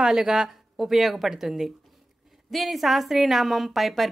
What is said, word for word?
పాలుగా ఉపయోగపడుతుంది. దీని శాస్త్రీయ నామం పైపర్